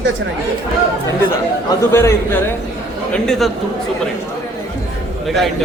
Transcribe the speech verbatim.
ಚೆನ್ನಾಗಿದೆ ಖಂಡಿತ, ಅದು ಬೇರೆ ಇದು ಬೇರೆ, ಖಂಡಿತ ಸೂಪರ್ ಹಿಟ್.